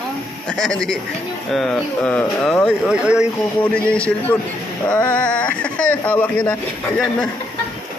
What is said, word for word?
Di, uh, uh, oy, oy, oy, kukunin niya yung cellphone. Ah, hawak niya na. Ayan na.